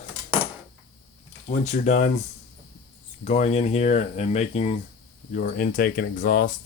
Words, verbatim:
once you're done going in here and making your intake and exhaust,